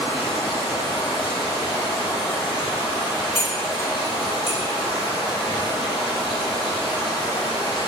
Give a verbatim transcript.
(no speech)